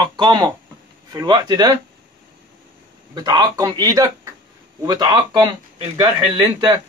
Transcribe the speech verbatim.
معقمه في الوقت ده بتعقم ايدك وبتعقم الجرح اللي انت